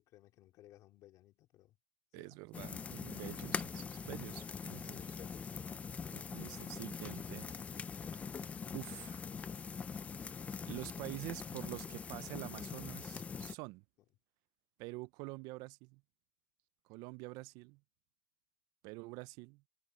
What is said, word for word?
Créeme que nunca llegas a un Bellanita, pero... Es verdad. Bellos, esos bellos. Sí, qué idea. Uf. Los países por los que pasa el Amazonas son Perú, Colombia, Brasil. Colombia, Brasil. Perú, Brasil.